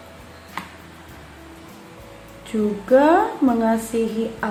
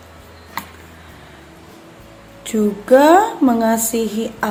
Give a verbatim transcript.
juga mengasihi